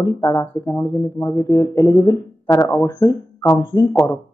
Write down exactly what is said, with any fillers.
তারা সেখানে জন্য তোমরা যেহেতু এলিজিবল তারা অবশ্যই কাউন্সিলিং করো।